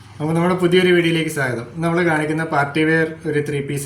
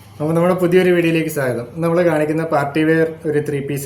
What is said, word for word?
അപ്പോൾ നമ്മുടെ പുതിയൊരു വീഡിയോയിലേക്ക് സ്വാഗതം. നമ്മൾ കാണിക്കുന്ന പാർട്ടി വെയർ ഒരു ത്രീ പീസ്